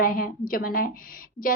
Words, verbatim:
रहे हैं जमुना